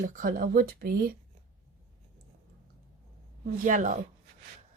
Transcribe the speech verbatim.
The colour would be yellow.